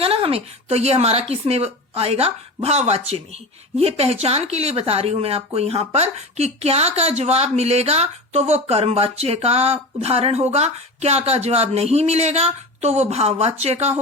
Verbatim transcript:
ना हमें, तो ये हमारा किस में आएगा, भाववाच्य में ही। ये पहचान के लिए बता रही हूं मैं आपको यहां पर कि क्या का जवाब मिलेगा तो वो कर्मवाच्य का उदाहरण होगा, क्या का जवाब नहीं मिलेगा तो वो भाववाच्य का होगा।